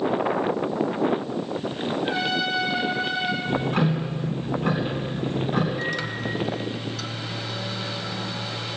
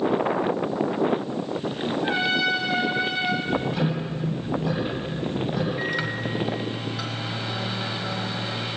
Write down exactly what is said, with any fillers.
(no speech)